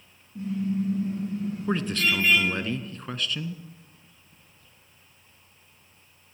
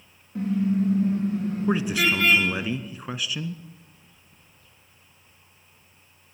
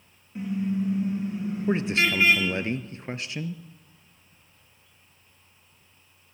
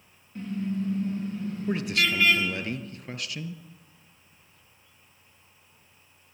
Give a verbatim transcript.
Where did this come from, Letty? He questioned.